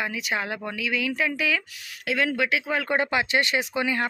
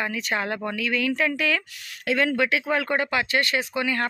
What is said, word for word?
కానీ చాలా బాగుంది. ఇవి ఏంటంటే ఈవెన్ బొటిక్ వాళ్ళు కూడా పర్చేస్ చేసుకొని